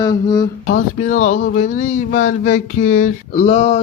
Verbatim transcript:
Hasbinallahu ve ni'mel vekil. La